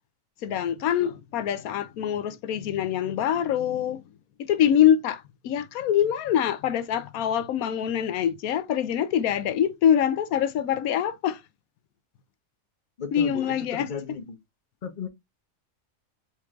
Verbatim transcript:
Sedangkan pada saat mengurus perizinan yang baru, itu diminta. Ya kan gimana, pada saat awal pembangunan aja perizinan tidak ada itu, lantas harus seperti apa? Betul, Bingung Bu, lagi aja.